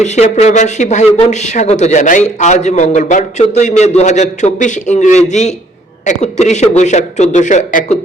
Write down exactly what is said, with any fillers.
Malaysia প্রবাসী ভাই বোন স্বাগত জানাই। আজ মঙ্গলবার চোদ্দই মে দু হাজার চব্বিশ, ইংরেজি একত্রিশে বৈশাখ চোদ্দশো